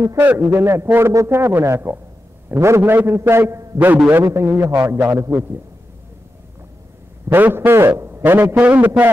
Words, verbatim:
curtains in that portable tabernacle. And what does Nathan say? Go do everything in your heart. God is with you. Verse four, and it came to pass